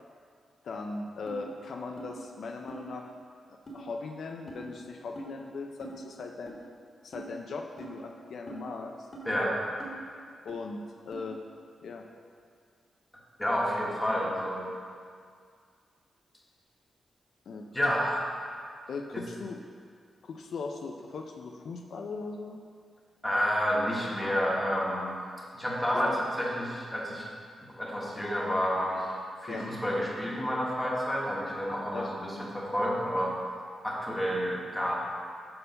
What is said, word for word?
dann äh, kann man das meiner Meinung nach Hobby nennen. Wenn du es nicht Hobby nennen willst, dann ist es halt dein, ist halt dein Job, den du einfach gerne magst. Ja. Und äh, ja. Ja, auf jeden Fall. Also, ähm, ja. Äh, guckst, du, guckst du auch so, verfolgst du so Fußball oder so? Äh, nicht mehr. Ähm, ich habe damals tatsächlich, als ich etwas jünger war, viel Fußball gespielt in meiner Freizeit, habe ich dann auch immer so ein bisschen verfolgt, aber aktuell gar nicht.